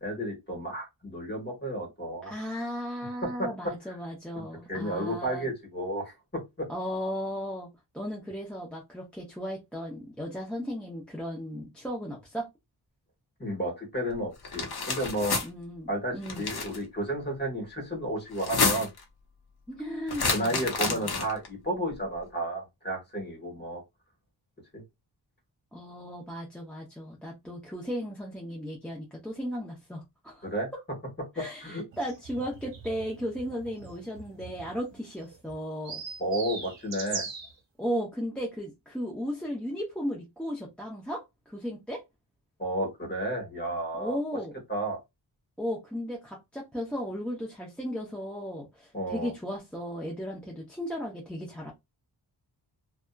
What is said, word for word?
애들이 또 막 놀려 먹어요, 또. 아, 맞아, 맞아. 그러니까 괜히 얼굴 아, 빨개지고. 어, 너는 그래서 막 그렇게 좋아했던 여자 선생님 그런 추억은 없어? 음, 뭐 특별히는 없지. 근데 뭐 음, 알다시피 음. 우리 교생 선생님 실습 오시고 하면 그 나이에 보면은 다 이뻐 보이잖아, 다 대학생이고 뭐, 그치? 어, 맞아, 맞아. 나 또 교생 선생님 얘기하니까 또 생각났어. 그래? 나 중학교 때 교생 선생님이 오셨는데 아르오티씨였어. 오, 멋지네. 어, 근데 그, 그 옷을, 유니폼을 입고 오셨다, 항상? 교생 때? 어, 그래? 야, 어, 멋있겠다. 어, 근데 각 잡혀서 얼굴도 잘생겨서 되게 어. 좋았어. 애들한테도 친절하게 되게 잘